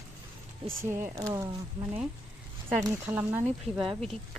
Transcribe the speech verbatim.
एसे माने जारनि खालामनानै फैबा बिदि